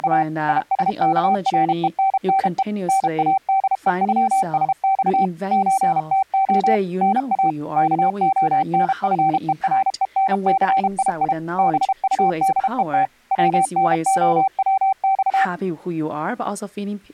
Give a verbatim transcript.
Brian, that I think along the journey, you continuously finding yourself, reinvent yourself. And today, you know who you are, you know what you're good at, you know how you make impact. And with that insight, with that knowledge, truly is a power. And I can see why you're so happy with who you are, but also feeling